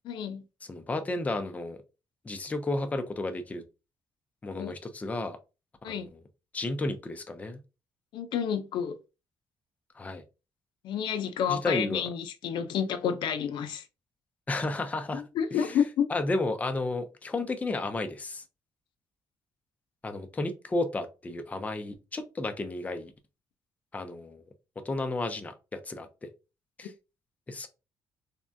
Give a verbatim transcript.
はい。そのバーテンダーの実力を測ることができるものの一つが、あの、はい。ジントニックですかね。ジントニック。はい。何味かわ自からないん体は、ですけど、聞いたことあります。あ、でも、あの、基本的には甘いです。あの、トニックウォーターっていう甘い、ちょっとだけ苦い、あの、大人の味なやつがあって。で、そ